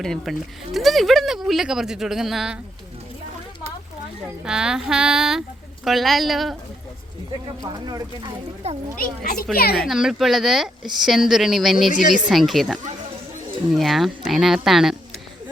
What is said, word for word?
നിൽപ്പുണ്ട്. ഇവിടെ നിന്ന് പുല്ലൊക്കെ പറിച്ചിട്ട് കൊടുക്കുന്ന ആഹാ കൊള്ളാലോ. നമ്മളിപ്പോൾ ഉള്ളത് ശെന്തുരണി വന്യജീവി സങ്കേതം. അതിനകത്താണ്